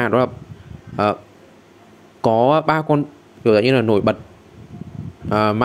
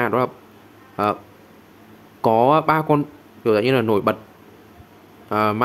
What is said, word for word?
đó là uh, có ba con kiểu như là nổi bật uh,